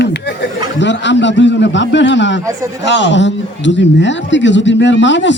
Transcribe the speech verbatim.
ধর আমরা দুইজনে বাপ বেঠা না, যদি মেয়ের থেকে যদি মেয়ের মা